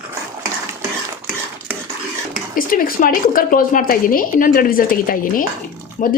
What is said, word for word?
ಇಷ್ಟು ಮಿಕ್ಸ್ ಮಾಡಿ cooker close ಮಾಡ್ತಾ ಇದ್ದೀನಿ. ಇನ್ನೊಂದೆರಡು ವಿಸಲ್ ತೆಗಿತಾ ಇದ್ದೀನಿ. ಮೊದಲು